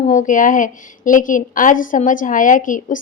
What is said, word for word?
हो गया है, लेकिन आज समझ आया कि उस